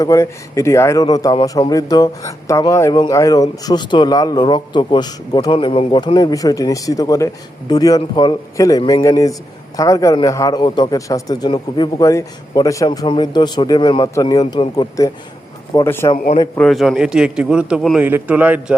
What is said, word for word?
করে। এটি আয়রন ও তামা সমৃদ্ধ। তামা এবং আয়রন সুস্থ লাল রক্ত কোষ গঠন এবং গঠনের বিষয়টি নিশ্চিত করে। ডুরিয়ন ফল খেলে ম্যাঙ্গানিজ থাকার কারণে হাড় ও ত্বকের স্বাস্থ্যের জন্য খুবই উপকারী। পটাশিয়াম সমৃদ্ধ। সোডিয়ামের মাত্রা নিয়ন্ত্রণ করতে পটাশিয়াম অনেক প্রয়োজন। এটি একটি গুরুত্বপূর্ণ ইলেকট্রোলাইট যা